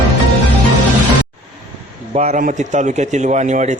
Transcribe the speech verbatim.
बारामती तालुक्यातील वाणीवाडी